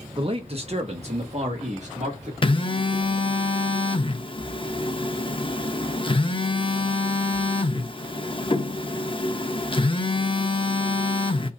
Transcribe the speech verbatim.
The late disturbance in the Far East marked the...